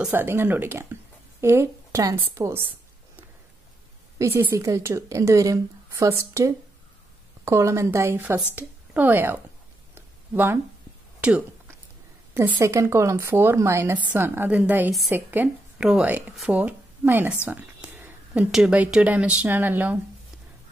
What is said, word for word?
ആദ്യം കണ്ടുപിടിക്കാം. A transpose which is equal to എന്ത് വരും? ഫസ്റ്റ് കോളം എന്തായി? ഫസ്റ്റ് റോ ആവും. One two. The second column four minus one, അതെന്തായി? സെക്കൻഡ് റോ ആയി. Four minus one. അപ്പം ടു ബൈ ടു ഡയമെൻഷൻ ആണല്ലോ.